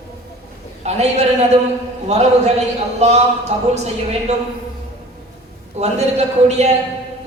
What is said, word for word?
அனைவரினதும் வரவுகளை அல்லாஹ் கபூல் செய்ய வேண்டும். வந்திருக்கக்கூடிய